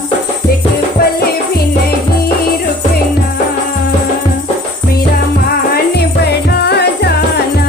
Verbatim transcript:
एक पल भी नहीं रुकना, मेरा मान बढ़ा जाना।